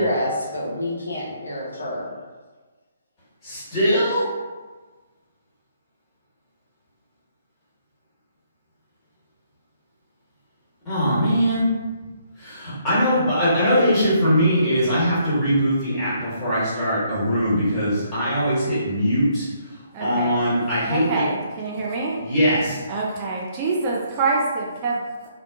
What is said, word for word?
hear us, but we can't hear her. Still? Aw, man. I know, another issue for me is I have to reboot the app before I start a room because I always hit mute okay. on... I hit, okay, can you hear me? Yes. Okay, Jesus Christ, it kept